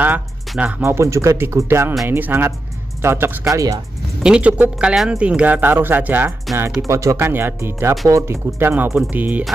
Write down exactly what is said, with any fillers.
nah maupun juga di gudang. Nah ini sangat cocok sekali ya. Ini cukup kalian tinggal taruh saja nah di pojokan ya, di dapur, di gudang maupun di